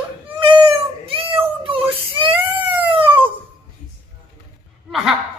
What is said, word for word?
Meu Deus do céu!